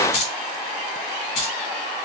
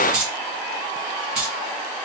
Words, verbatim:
(no speech)